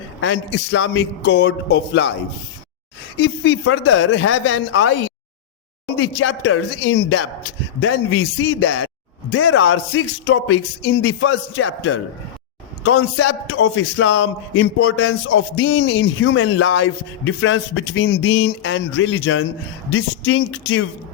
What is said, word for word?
and Islamic code of life. If we further have an eye on the chapters in depth, then we see that there are six topics in the first chapter. Concept of Islam, importance of deen in human life, difference between deen and religion, distinctive